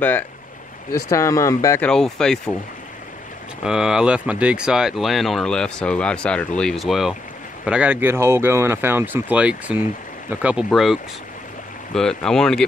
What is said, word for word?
Back. This time I'm back at Old Faithful. Uh, I left my dig site, the landowner left, so I decided to leave as well. But I got a good hole going. I found some flakes and a couple brokes. But I wanted to get